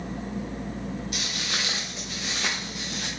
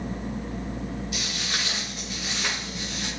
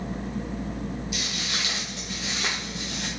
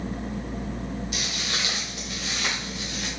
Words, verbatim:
(no speech)